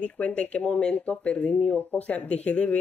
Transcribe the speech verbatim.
di cuenta en qué momento perdí mi ojo, o sea, dejé de ver.